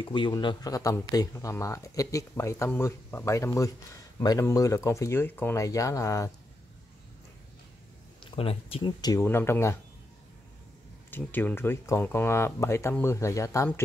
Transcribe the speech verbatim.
Cubiuner rất là tầm tiền, nó là mã ét ích bảy tám mươi và bảy năm mươi. bảy năm mươi là con phía dưới, con này giá là con này chín triệu năm trăm ngàn, chín triệu rưỡi, còn con bảy tám mươi là giá tám triệu.